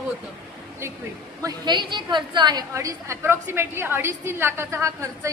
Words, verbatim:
होतं लिक्विड. मग हे जे खर्च आहे अडीच अप्रॉक्सिमेटली अडीच तीन लाखाचा हा खर्च